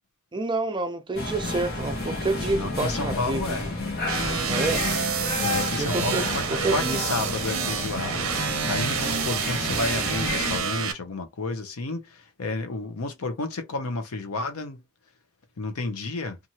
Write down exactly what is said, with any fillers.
Não, não, não tem dia certo, não. Qualquer dia que Aqui em passa São na T V. Paulo é. É? É, aqui em Dia São Paulo, qualquer, quarta, qualquer quarta e dia. sábado é feijoada. Aí, vamos supor, quando você vai em algum restaurante, alguma coisa assim, é, o- vamos supor, quando você come uma feijoada, não tem dia,